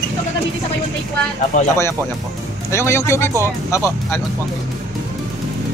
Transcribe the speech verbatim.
Ito gagamitin sa buy one take one. Apo, yan po, yan po. Yung, yung Q B po, apo, add-on po ang Q B.